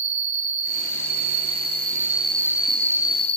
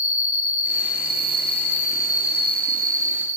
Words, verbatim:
(no speech)